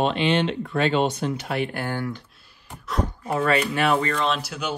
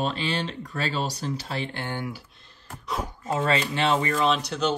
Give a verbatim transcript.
and Greg Olsen, tight end. All right, now we are on to the